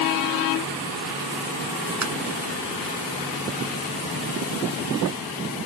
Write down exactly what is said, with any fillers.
(no speech)